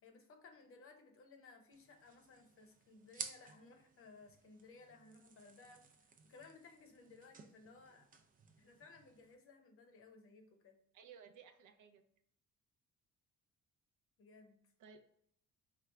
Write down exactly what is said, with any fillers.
هي بتفكر من دلوقتي، بتقول لنا في شقه مثلا في اسكندريه، لا هنروح اسكندريه، لا هنروح الغردقه، وكمان بتحجز من دلوقتي. فاللي هو احنا فعلا بنجهز لها من بدري قوي زيكم كده. ايوه دي احلى حاجه. بجد. طيب